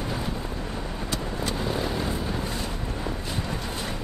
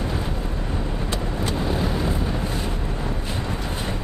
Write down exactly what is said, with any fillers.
(no speech)